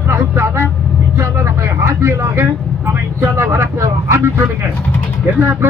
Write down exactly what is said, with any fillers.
இன்ஷா அல்லாஹ் நம்ம ஹாஜிகளாக நம்ம இன்ஷா அல்லாஹ் வரப்போறோம். ஆமீன் சொல்லுங்க எல்லா